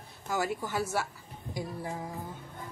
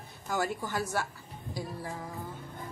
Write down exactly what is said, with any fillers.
هوريكم هلزق